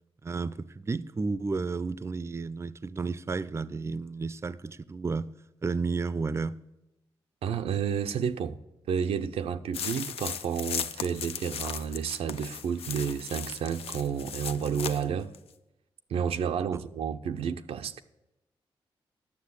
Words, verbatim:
un peu public ou, euh, ou dans les, dans les trucs, dans les fives, là, les, les salles que tu joues à, à la demi-heure ou à l'heure? Ah, euh, ça dépend. Euh, Il y a des terrains publics, parfois on fait des terrains, les salles de foot, des cinq cinq on- et on va louer à l'heure. Mais en général, on Ah, joue en public basque.